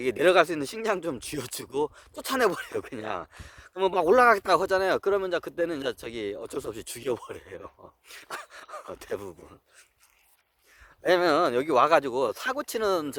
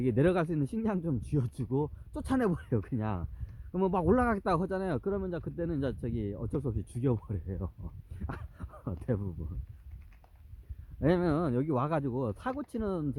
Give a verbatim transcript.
이게 내려갈 수 있는 식량 좀 쥐어주고 쫓아내버려요 그냥. 그러면 막 올라가겠다고 하잖아요. 그러면 이제 그때는 이제 저기 어쩔 수 없이 죽여버려요. 대부분. 왜냐면 여기 와가지고 사고 치는